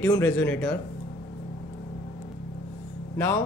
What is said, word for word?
tune resonator. Now